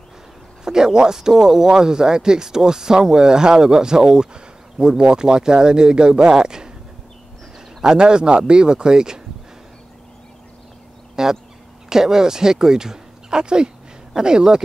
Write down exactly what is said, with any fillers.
I forget what store it was. It was an antique store somewhere that had a bunch of old woodwork like that. I need to go back. I know it's not Beaver Creek. And I can't remember if it's Hickory. Actually, I need to look